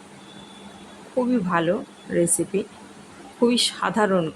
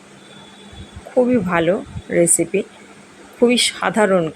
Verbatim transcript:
খুবই ভালো রেসিপি, খুবই সাধারণ।